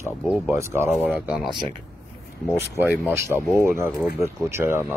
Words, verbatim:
մասշտաբով, բայց կառավարական, ասենք, Մոսկվայի մասշտաբով, օրինակ Ռոբերտ Քոչարյանն